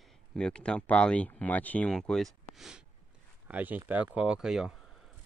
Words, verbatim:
meio que tampar ali um matinho, uma coisa. Aí a gente pega e coloca aí, ó,